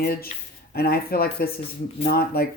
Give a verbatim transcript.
And I feel like this is not like